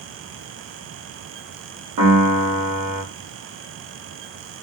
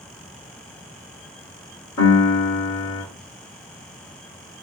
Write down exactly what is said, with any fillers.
(no speech)